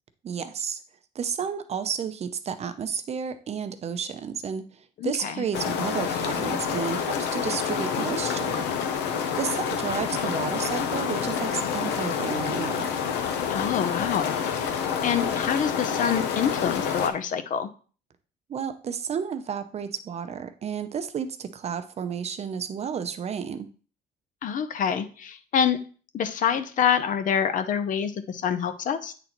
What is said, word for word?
Yes, the sun also heats the atmosphere and oceans, and this Okay. creates water bubbles and helps to distribute moisture. The sun drives the water cycle, which affects everything on Earth. Oh, wow. And how does the sun influence the water cycle? Well, the sun evaporates water, and this leads to cloud formation as well as rain. Okay. And besides that, are there other ways that the sun helps us?